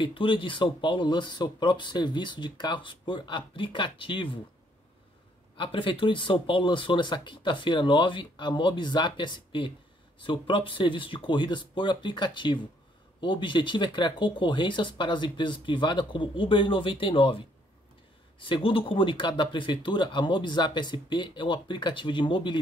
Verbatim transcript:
A Prefeitura de São Paulo lança seu próprio serviço de carros por aplicativo. A Prefeitura de São Paulo lançou nesta quinta-feira nove a Mobizap S P, seu próprio serviço de corridas por aplicativo. O objetivo é criar concorrências para as empresas privadas como Uber e noventa e nove. Segundo o comunicado da Prefeitura, a Mobizap S P é um aplicativo de mobilidade